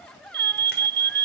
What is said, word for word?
(no speech)